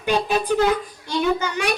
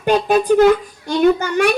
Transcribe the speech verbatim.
పెట్టొచ్చు కదా. నేను కమ్మని